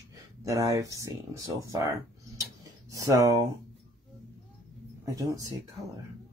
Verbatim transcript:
that I've seen so far. So, I don't see a color.